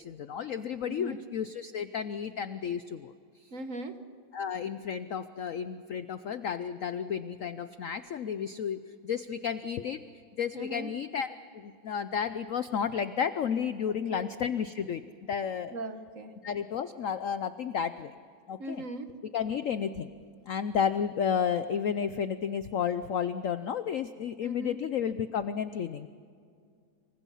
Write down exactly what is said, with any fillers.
and all, everybody used used to sit and eat, and they used to work Mm-hmm. uh, in front of the in front of us. There will, there will be any kind of snacks, and they used to just we can eat it, just we can Mm-hmm. eat, and uh, that it was not like that. Only during lunchtime we should do it. The, Okay. that it was no, uh, nothing that way. Okay, Mm-hmm. we can eat anything, and there will uh, even if anything is fall falling down now, they is- Mm-hmm. immediately they will be coming and cleaning.